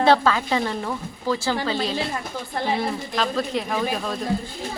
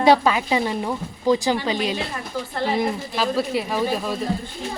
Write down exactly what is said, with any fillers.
pattern ಅನ್ನು ಪೋಚಂಪಲ್ಲಿಯಲ್ಲಿ ಹಬ್ಬಕ್ಕೆ ಹೌದು ಹೌದು